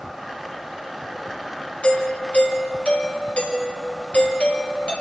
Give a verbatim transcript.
(no speech)